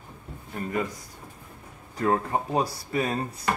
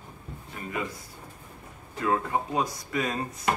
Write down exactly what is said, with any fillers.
and just do a couple of spins.